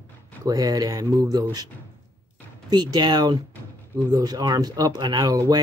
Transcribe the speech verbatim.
Go ahead and move those feet down, move those arms up and out of the way.